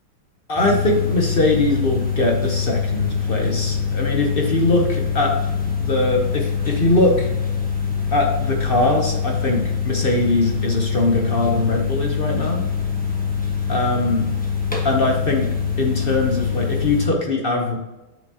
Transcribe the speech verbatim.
I think Mercedes will get the second place. I mean, if, if you look at the if if you look at the cars, I think Mercedes is a stronger car than Red Bull is right now. Um, and I think in terms of like, if you took the average